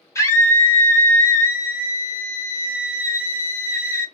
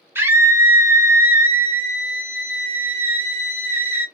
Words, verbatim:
(no speech)